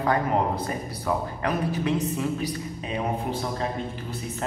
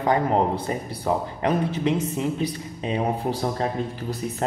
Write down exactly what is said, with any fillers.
Wi-Fi móvel, certo, pessoal? É um vídeo bem simples, é uma função que eu acredito que vocês